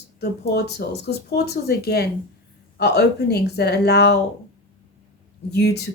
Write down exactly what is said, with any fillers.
the portals, because portals again are openings that allow you to